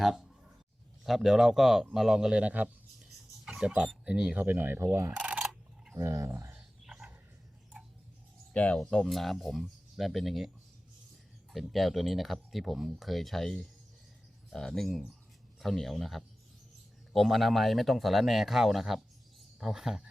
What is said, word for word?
ครับครับเดี๋ยวเราก็มาลองกันเลยนะครับจะปรับไอ้นี่เข้าไปหน่อยเพราะว่าแก้วต้มน้ำผมได้เป็นอย่างนี้เป็นแก้วตัวนี้นะครับที่ผมเคยใช้นึ่งข้าวเหนียวนะครับกรมอนามัยไม่ต้องสารแหน่เข้านะครับเพราะว่า